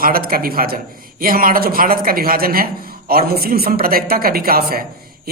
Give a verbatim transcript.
भारत का विभाजन, ये हमारा जो भारत का विभाजन है और मुस्लिम सांप्रदायिकता का विकास है,